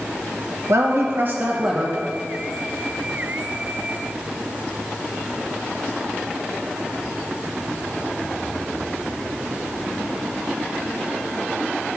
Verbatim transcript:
While we press that lever,